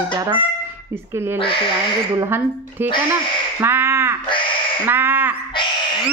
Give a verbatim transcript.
बेचारा, इसके लिए लेके आएंगे दुल्हन, ठीक है ना माँ माँ।